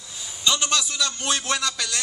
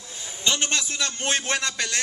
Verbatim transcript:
No nomás una muy buena pelea.